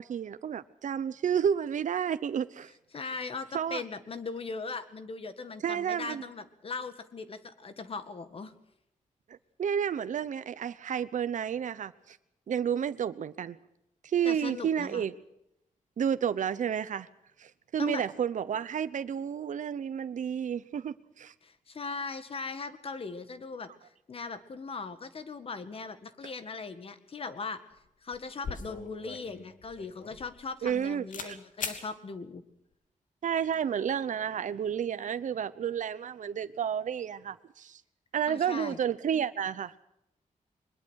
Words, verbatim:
ทีอะก็แบบจำชื่อมันไม่ได้ ใช่ อ้อเกข็าเป็น แบบ มันดูเยอะอะ มันดูเยอะจนมันใชจำไม่่ ได้ ๆ มัน ต้องแบบเล่าสักนิด แล้วก็ เออ จะพออ๋อ เนี่ย ๆ เหมือนเรื่องเนี้ย ไอ้ ไอ้ Hyper Night เนี่ยค่ะ ยังดูไม่จบเหมือนกัน ที่ แต่สนทุี่นกนาะงเอคะ ก ดูจบแล้วใช่ไหมคะ? คือมีแตต้องแบบ ่คนบอกว่าให้ไปดู เรื่องนี้มันดี ใช่ ๆ ถ้าเกาหลีก็จะดูแบบแนวแบบคุณหมอก็จะดูบ่อย แนวแบบนักเรียน อะไรอย่างเงี้ย ที่แบบว่าเขาจะชอบแบบโดนบุลลี อย่างเงี้ย เกาหลีเขาก็ชอบ ชอบทอืำแนวนี้ อะไรม งี้ ก็จะชอบดู ใช่ ๆ เหมือนเรื่องนั้นอะค่ะ ไอ้บุลลีอะ อันนั้นคือแบบรุนแรงมากเหมือน The Glory อะค่ะ อันนัอ้า นก็ใช่ ดูจนเครียดอะค่ะ